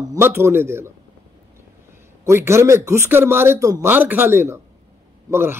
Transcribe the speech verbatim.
मत होने देना। कोई घर में घुसकर मारे तो मार खा लेना, मगर